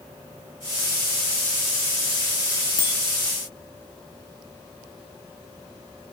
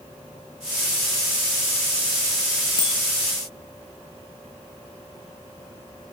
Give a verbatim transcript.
(no speech)